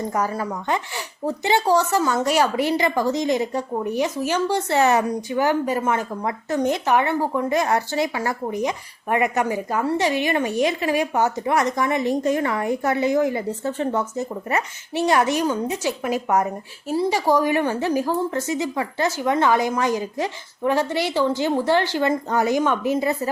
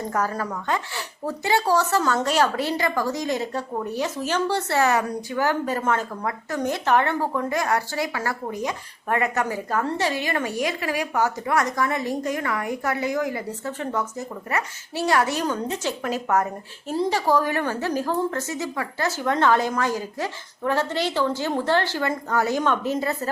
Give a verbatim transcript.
காரணமாக உத்திரகோச மங்கை அப்படின்ற பகுதியில் இருக்கக்கூடிய சுயம்பு சிவபெருமானுக்கு மட்டுமே தாழம்பு கொண்டு அர்ச்சனை பண்ணக்கூடிய வழக்கம் இருக்குது. அந்த வீடியோ நம்ம ஏற்கனவே பார்த்துட்டோம். அதுக்கான லிங்கையும் நான் ஐ கார்ட்லேயோ இல்லை டிஸ்கிரிப்ஷன் பாக்ஸ்லேயே கொடுக்குறேன். நீங்கள் அதையும் வந்து செக் பண்ணி பாருங்கள். இந்த கோவிலும் வந்து மிகவும் பிரசித்தி பெற்ற சிவன் ஆலயமாக இருக்குது. உலகத்திலே தோன்றிய முதல் சிவன் ஆலயம் அப்படின்ற சிறப்பு